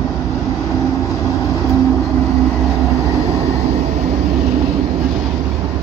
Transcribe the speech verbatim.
(no speech)